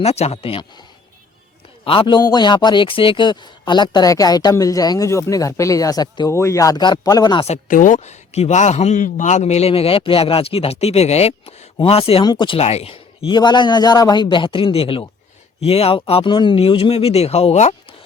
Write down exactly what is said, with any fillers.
ना चाहते हैं। आप लोगों को यहाँ पर एक से एक अलग तरह के आइटम मिल जाएंगे जो अपने घर पे ले जा सकते हो, यादगार पल बना सकते हो कि वाह हम माघ मेले में गए, प्रयागराज की धरती पे गए, वहाँ से हम कुछ लाए। ये वाला नज़ारा भाई बेहतरीन देख लो, ये आप लोगों ने न्यूज़ में भी देखा होगा।